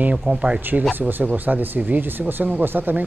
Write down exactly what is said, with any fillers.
Compartilha se você gostar desse vídeo. Se você não gostar também,